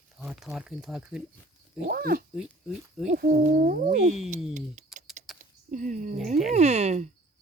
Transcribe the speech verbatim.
ถอดถอดขึ้นถอดขึ้นอุ้ยอุ้ยอุ้ยอุ้ยอุ้ยใหญ่แท้